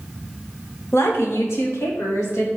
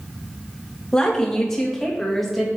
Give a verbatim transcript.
Like a YouTube caperers did